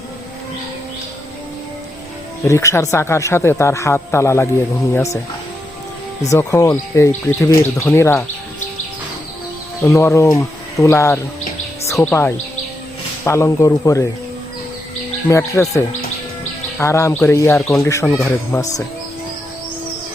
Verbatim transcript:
রিকশার চাকার সাথে তার হাত তালা লাগিয়ে ঘুমিয়ে আছে। যখন এই পৃথিবীর ধনীরা নরম তুলার সোফায় পালঙ্কর উপরে ম্যাট্রেসে আরাম করে এয়ার কন্ডিশন ঘরে ঘুমাচ্ছে,